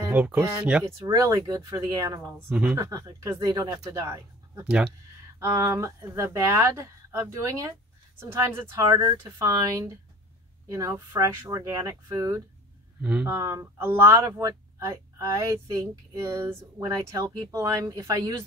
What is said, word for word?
And, of course, and yeah. It's really good for the animals because mm-hmm. they don't have to die. Yeah. Um, the bad of doing it, sometimes it's harder to find, you know, fresh organic food. Mm-hmm. Um, a lot of what I, I think is when I tell people I'm, if I use